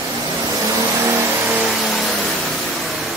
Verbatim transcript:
(no speech)